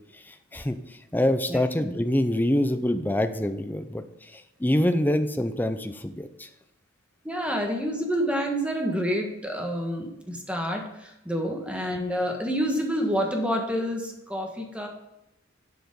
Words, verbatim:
I have started bringing reusable bags everywhere, but even then, sometimes you forget. Yeah, reusable bags are a great um, start, though, and uh, reusable water bottles, coffee cups.